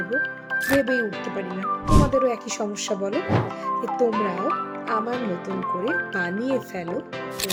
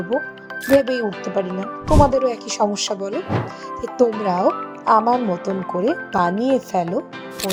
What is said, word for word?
ভেবেই উঠতে পারি না। তোমাদেরও একই সমস্যা বলো? তোমরাও আমার মতন করে বানিয়ে ফেলো।